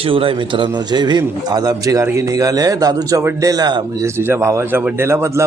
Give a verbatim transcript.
शिवराय मित्रांनो, जय भीम. आज आमची गाडगी निघाली आहे दादूच्या बड्डेला, म्हणजे तुझ्या भावाच्या बड्डेला बदला